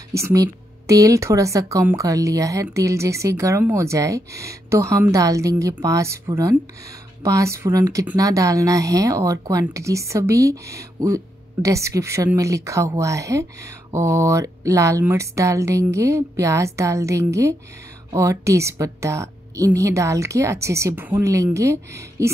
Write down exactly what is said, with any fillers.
इसमें तेल थोड़ा सा कम कर लिया है। तेल जैसे गर्म हो जाए तो हम डाल देंगे पाँच फोरन। पाँच फोरन कितना डालना है और क्वांटिटी सभी डिस्क्रिप्शन में लिखा हुआ है। और लाल मिर्च डाल देंगे, प्याज डाल देंगे और तेज़पत्ता, इन्हें डाल के अच्छे से भून लेंगे। इस